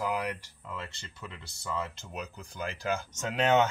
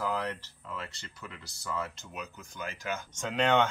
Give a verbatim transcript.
I'll actually put it aside to work with later. So now I